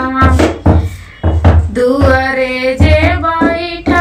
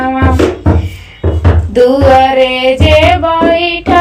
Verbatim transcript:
दुआरे जे बैठा